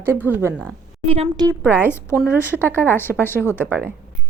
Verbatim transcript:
ভুলবেন না। সিরামটির প্রাইস পনেরোশো টাকার আশেপাশে হতে পারে।